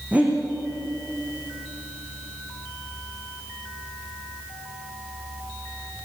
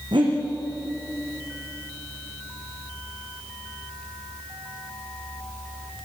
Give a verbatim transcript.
(no speech)